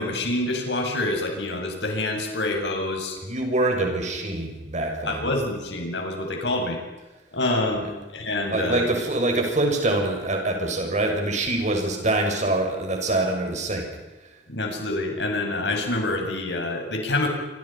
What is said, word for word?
machine dishwasher is like, you know, this the hand spray hose. You were the machine back then. I was the machine. That was what they called me. Um, and like, uh, like the like a Flintstone episode, right? The machine was this dinosaur that sat under the sink. Absolutely. And then uh, I just remember the uh, the chemical.